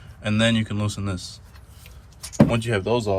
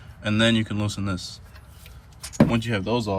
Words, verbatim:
and then you can loosen this. Once you have those off,